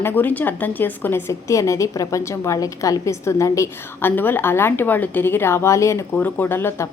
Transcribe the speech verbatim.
మన గురించి అర్థం చేసుకునే శక్తి అనేది ప్రపంచం వాళ్ళకి కల్పిస్తుందండి. అందువల్ల అలాంటి వాళ్ళు తిరిగి రావాలి అని కోరుకోవడంలో తప్ప